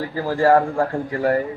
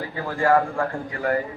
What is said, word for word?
मध्ये अर्ज दाखल केलाय.